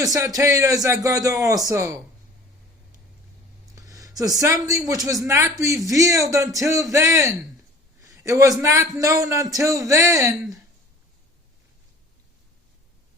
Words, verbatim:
Potatoes Agada also. So something which was not revealed until then, it was not known until then,